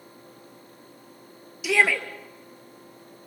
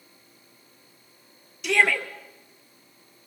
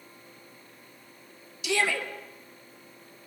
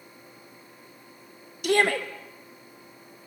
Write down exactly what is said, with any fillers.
Damn it!